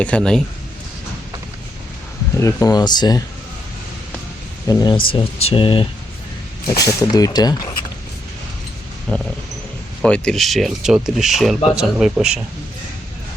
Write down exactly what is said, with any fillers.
দেখা নাই, এরকম আছে। এখানে আছে হচ্ছে একসাথে দুইটা পঁয়ত্রিশ রিয়াল, চৌত্রিশ রিয়াল পঁচানব্বই পয়সা।